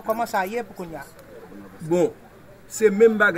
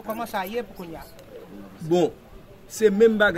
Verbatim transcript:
Comment ça y est pour qu'on y a? Bon, c'est même bagarre.